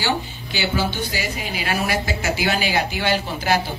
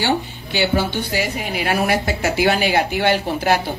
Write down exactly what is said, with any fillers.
que de pronto ustedes se generan una expectativa negativa del contrato.